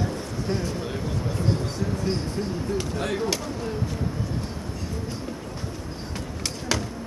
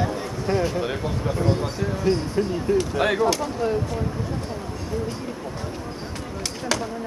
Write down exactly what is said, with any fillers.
Allez, go.